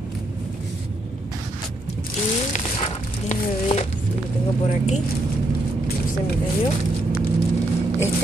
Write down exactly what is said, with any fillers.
Y déjenme ver si lo tengo por aquí. No se me cayó. Este